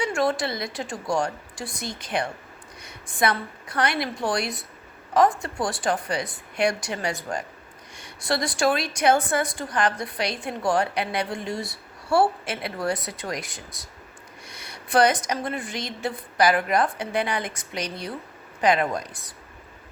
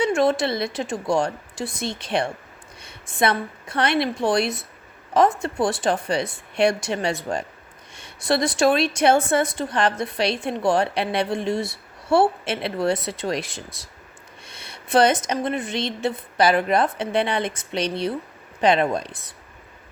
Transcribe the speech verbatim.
even wrote a letter to God to seek help. Some kind employees of the post office helped him as well. So the story tells us to have the faith in God and never lose hope in adverse situations. First, I'm going to read the paragraph and then I'll explain you parawise.